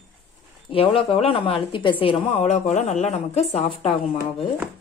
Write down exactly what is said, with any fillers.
எவ்வளோக்கு எவ்வளோ நம்ம அழுத்தி பிசைகிறோமோ அவ்வளோக்கு எவ்வளோ நல்லா நமக்கு சாஃப்டாகும் மாவு.